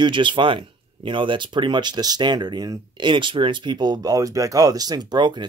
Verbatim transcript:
do just fine. You know, that's pretty much the standard. And inexperienced people always be like, oh, this thing's broken.